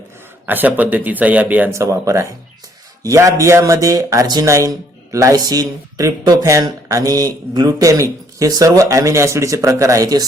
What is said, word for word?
अशा पद्धतीचा या बियांचा वापर आहे. या बियामध्ये आर्जिनाइन, लायसिन, ट्रिप्टोफॅन आणि ग्लुटॅमिक हे सर्व अमिनो ऍसिडचे प्रकार आहेत.